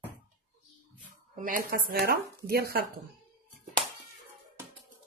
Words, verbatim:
ومعلقه صغيره ديال الخرقوم.